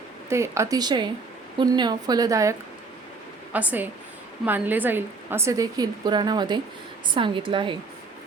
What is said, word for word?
ते अतिशय पुण्य फलदायक असे मानले जाईल असे देखील पुराणामध्ये सांगितलं आहे.